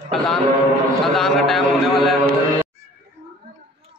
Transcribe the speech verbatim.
अजान अजान का टाइम होने वाला है।